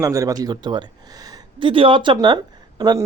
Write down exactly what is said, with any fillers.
নামজারি বাতিল করতে পারে। দ্বিতীয় হচ্ছে আপনার আমরা